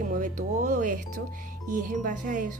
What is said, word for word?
mueve todo esto, y es en base a eso